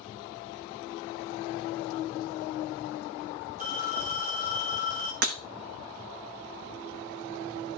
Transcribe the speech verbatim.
(no speech)